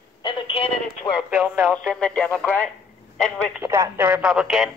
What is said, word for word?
And the candidates were Bill Nelson, the Democrat, and Rick Scott, the Republican.